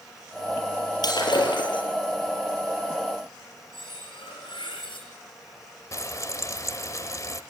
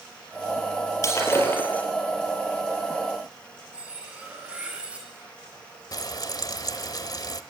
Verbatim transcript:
(no speech)